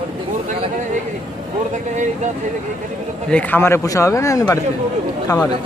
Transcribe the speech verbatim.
এই খামারে পোষা হবে না এমনি বাড়িতে? খামারে।